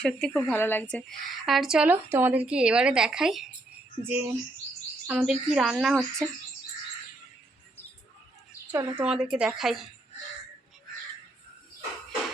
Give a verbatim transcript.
সত্যি খুব ভালো লাগছে। আর চলো তোমাদেরকে এবারে দেখাই যে আমাদের কি রান্না হচ্ছে। চলো তোমাদেরকে দেখাই।